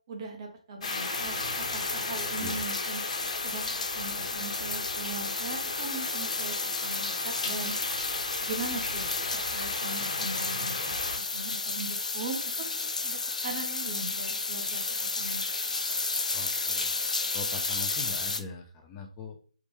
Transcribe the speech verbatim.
udah dapat kabar apakah hal ini mungkin sudah disampaikan ke keluarga atau mungkin ke masyarakat, dan gimana sih terkait tanggapan mereka mendukung atau ada tekanan yang gini dari keluarga atau pasangan? Oke, kalau pasangan sih nggak ada, karena aku